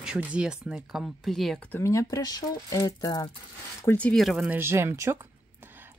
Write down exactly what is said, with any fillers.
чудесный комплект у меня пришел. Это культивированный жемчуг.